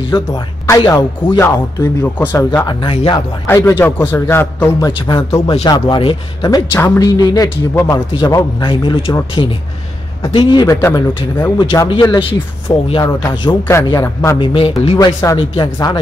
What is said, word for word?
လွတ်သွားတယ်အဲ့အကိုကိုရအောင်တွင်းပြီးတော့ကော်စတာရီကအနိုင်ရသွားတယ်အဲ့အတွက်ကြောင့်ကော်စတာရီကသုံးမှတ်ဂျပန်သုံးမှတ်ရသွားတယ်ဒါပေမဲ့ဂျာမနီနေနဲ့ဒီပွဲမှာတော့တေချာပေါက်နိုင်မယ်လို့ကျွန်တော်ထင်တယ်အသင်းကြီးတွေပဲတက်မယ်လို့ထင်တယ်ပဲဥပမာဂျာမနီရဲ့လက်ရှိ form ရတော့ဒါရုံးကန်နေရတာမှန်ပေမဲ့လီဝိုက်ဆာနေပြန်ကစား